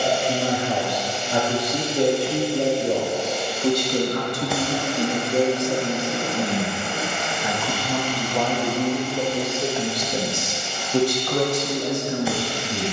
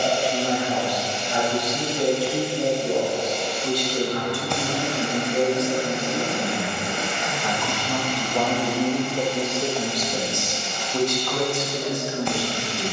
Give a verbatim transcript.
in my house, I could see their two-leg dog, which came up to me in a very submissive manner. I could not divine the meaning of this circumstance, which greatly astonished me.